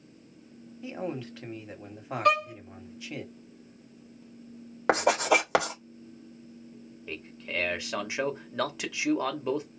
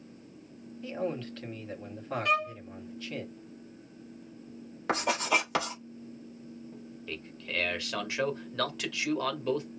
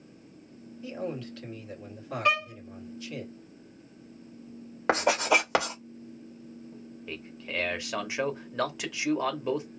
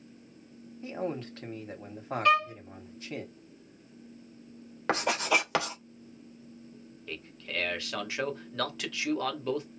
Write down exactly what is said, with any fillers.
He owned to me that when the fox hit him on the chin. Take care, Sancho, not to chew on both